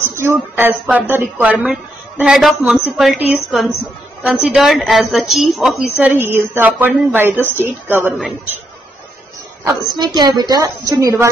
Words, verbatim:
dispute as per the requirement. The head of municipality is cons considered as the chief officer. He is the appointed by the state government. अब इसमें क्या है बेटा, जो निर्वाचन